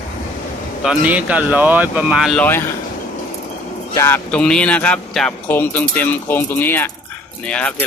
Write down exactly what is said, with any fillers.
ตอนนี้ก็ร้อยประมาณร้อยจากตรงนี้นะครับจากโครงเต็มๆโครงตรงนี้อ่ะเนี่ยครับที่